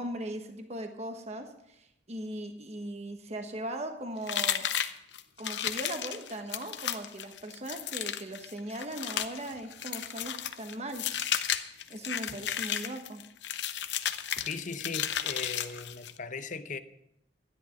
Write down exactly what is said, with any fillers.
hombre y ese tipo de cosas, y, y se ha llevado como, como que dio la vuelta, ¿no? Como que las personas que, que lo señalan ahora es como son los que están mal. Eso me parece muy loco. Sí, sí, sí. Eh, me parece que